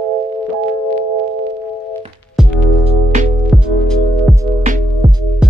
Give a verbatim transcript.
(no speech)